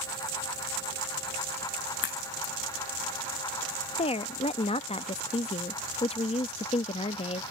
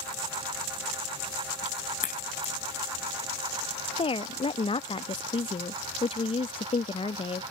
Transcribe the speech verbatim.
There, let not that displease you, which we used to think in our day,